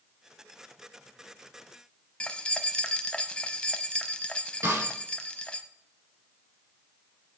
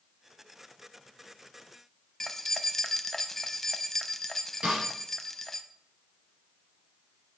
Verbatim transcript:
(no speech)